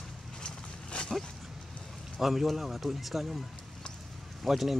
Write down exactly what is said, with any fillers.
ôi mà vô lao là tụi ska nhung mà ôi cho nên